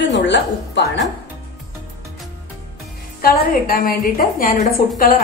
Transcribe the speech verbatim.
നുള്ള ഉപ്പാണ്. കളർ കിട്ടാൻ വേണ്ടിയിട്ട് ഞാനിവിടെ ഫുഡ് കളർ